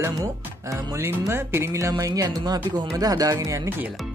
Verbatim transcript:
බලමු මුලින්ම පිරිමි ළමයින්ගේ ඇඳුම අපි කොහොමද හදාගෙන යන්නේ කියලා.